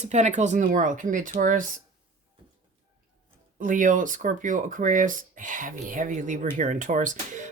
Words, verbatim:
of Pentacles in the world. Can be a Taurus, Leo, Scorpio, Aquarius, heavy, heavy Libra here in Taurus.